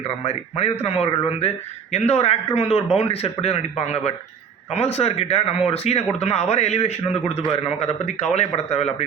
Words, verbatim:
மாதிரி. மணிரத்னம் அவர்கள் வந்து எந்த ஒரு ஆக்டரும் வந்து ஒரு பவுண்டரி செட் பண்ணி தான் நடிப்பாங்க. பட் கமல் சார் கிட்ட நம்ம ஒரு சீனை கொடுத்தோம்னா அவரே எலிவேஷன் வந்து கொடுத்துப்பாரு, நமக்கு அதை பற்றி கவலைப்பட தேவையில்லை அப்படி